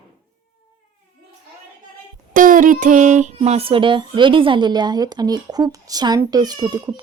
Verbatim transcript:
तर इथे मासवड्या रेडी झालेल्या आहेत आणि खूप छान टेस्ट होती, खूप